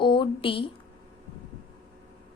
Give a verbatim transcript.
O D